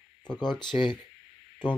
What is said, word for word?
For God's sake, don't